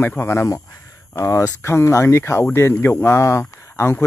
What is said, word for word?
mai khwa kana mo skang angni kha auden gyok nga angko